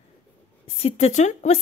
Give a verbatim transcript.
ستة